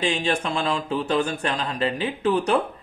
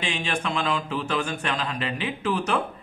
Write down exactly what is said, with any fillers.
ఏం చేస్తాం మనం టూ థౌజండ్ సెవెన్ హండ్రెడ్ని టూతో